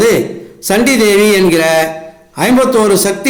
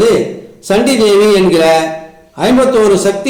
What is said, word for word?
சண்டி தேவி என்கிற ஐம்பத்தோரு சக்தி